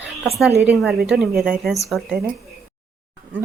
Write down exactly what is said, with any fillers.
Personal reading ಮಾಡಿಬಿಟ್ಟು ನಿಮಗೆ guidelines ಕೊಡ್ತೇನೆ.